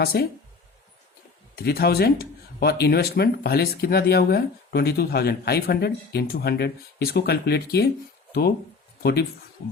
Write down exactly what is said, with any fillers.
से three thousand और investment पहले से कितना दिया हुआ है twenty two thousand five hundred into hundred, इसको कैलकुलेट किए तो फोर्टी